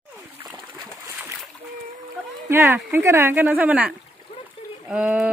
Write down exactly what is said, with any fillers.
Ya, yang kena, kena sama nak. Uh,